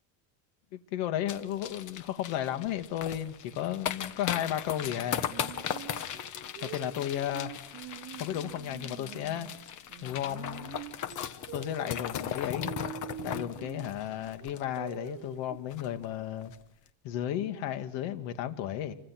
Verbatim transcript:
cái, cái câu đấy không, không, không dài lắm ấy, tôi chỉ có có hai ba câu gì à. Đầu tiên là tôi ờ, không biết đúng không nha, nhưng mà tôi sẽ gom, tôi sẽ lại dùng cái ấy, lại dùng cái hả cái va gì đấy, tôi gom mấy người mà dưới hai dưới mười tám tuổi ấy.